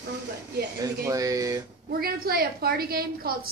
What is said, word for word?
Oh, but yeah, in they the game. Play... We're gonna play a party game called